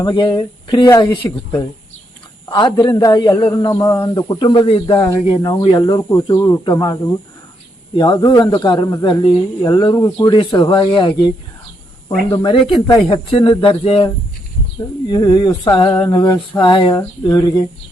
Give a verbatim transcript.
ನಮಗೆ ಫ್ರೀಯಾಗಿ ಸಿಗುತ್ತವೆ. ಆದ್ದರಿಂದ ಎಲ್ಲರೂ ನಮ್ಮ ಒಂದು ಕುಟುಂಬದ ಇದ್ದ ಹಾಗೆ ನಾವು ಎಲ್ಲರೂ ಕೂತು ಊಟ ಮಾಡು, ಯಾವುದೋ ಒಂದು ಕಾರ್ಯಕ್ರಮದಲ್ಲಿ ಎಲ್ಲರಿಗೂ ಕೂಡಿ ಸಹಭಾಗಿಯಾಗಿ ಒಂದು ಮರೆಯಕ್ಕಿಂತ ಹೆಚ್ಚಿನ ದರ್ಜೆ ಸಹಾಯ ಇವರಿಗೆ